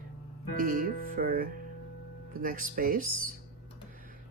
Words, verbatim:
B for the next space.